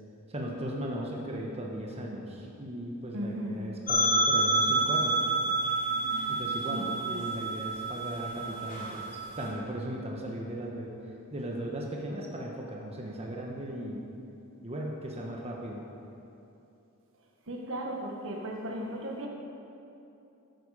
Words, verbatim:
O sea, nosotros mandamos el crédito a diez años y pues la idea es pagarlo por ahí unos cinco años. Entonces igual, eh, la idea es pagar a capital. Entonces también por eso necesitamos salir de las, de, de las deudas pequeñas para enfocarnos en esa grande y, y bueno, que sea más rápido. Sí, claro, porque pues por ejemplo yo vi